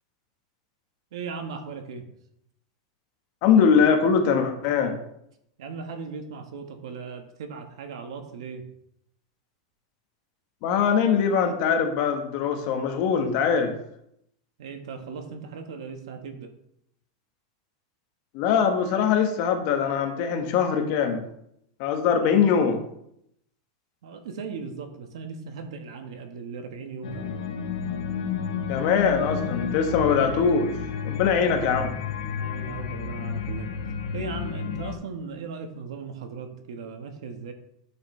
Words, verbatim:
ايه يا عم، احوالك ايه؟ الحمد لله كله تمام. يا عم محدش بيسمع صوتك ولا بتبعت حاجة على الواتس ليه؟ ما هنعمل ايه بقى؟ انت عارف بقى الدراسة ومشغول، انت عارف. ايه انت خلصت امتحانات ولا لسه هتبدأ؟ لا بصراحة لسه هبدأ، ده انا همتحن شهر كامل، قصدي اربعين يوم. آه، زيي بالظبط، بس انا لسه هبدأ العملي قبل ال اربعين يوم كمان. كمان اصلا انت لسه ما بدأتوش. ربنا يعينك يا عم. امين يا رب، ربنا معانا كلنا. ايه يا عم، انت اصلا ايه رأيك في نظام المحاضرات كده ماشية ازاي؟